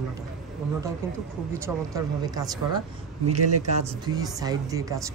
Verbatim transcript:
অন্যটাও কিন্তু খুবই চমৎকারভাবে কাজ করা, মিডলে কাজ, দুই সাইড দিয়ে কাজ